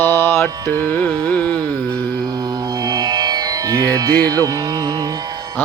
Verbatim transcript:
எதிலும்